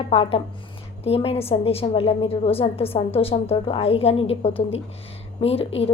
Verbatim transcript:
పాఠం. ప్రియమైన సందేశం వల్ల మీరు రోజంతా సంతోషంతో హాయిగా నిండిపోతుంది. మీరు ఈ